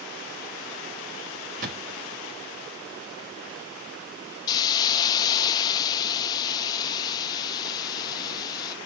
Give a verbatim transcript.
(no speech)